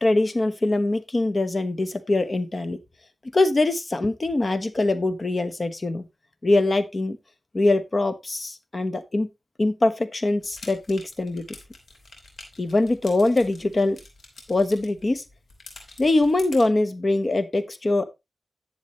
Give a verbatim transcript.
traditional filmmaking doesn't disappear entirely because there is something magical about real sets, you know, real lighting, real props, and the im- imperfections that makes them beautiful. Even with all the digital possibilities, the human drawness bring a texture